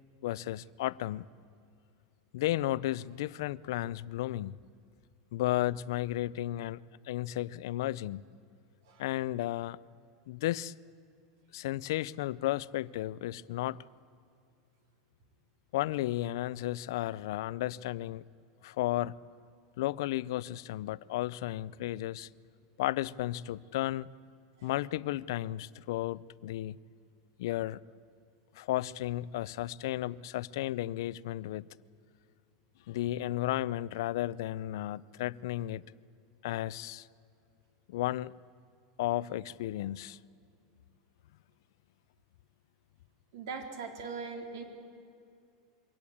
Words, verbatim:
versus autumn, they noticed different plants blooming, birds migrating, and insects emerging. And uh, this sensational perspective is not only enhances our uh, understanding for local ecosystem but also encourages participants to turn multiple times throughout the year, fostering a sustainable, sustained engagement with the environment rather than uh, threatening it as one of experience. That's such an